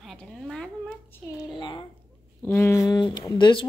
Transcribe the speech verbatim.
I didn't want mochila. Mm, this